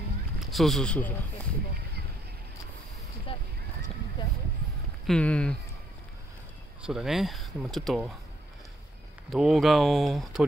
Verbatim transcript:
そうそうそうそう。うん、そうだね。でもちょっと動画を撮